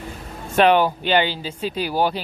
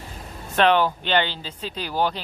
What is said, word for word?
So we are in the city walking